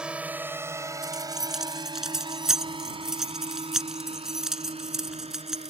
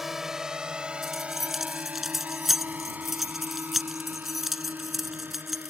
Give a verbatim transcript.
(no speech)